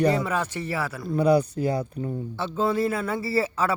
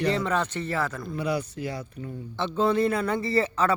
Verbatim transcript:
ਇਹ ਮਰਾਸੀਆਤ ਨੂੰ ਮਰਾਸੀਆਤ ਨੂੰ ਅੱਗੋਂ ਦੀ ਨਾ ਲੰਘੀਏ ਅੜ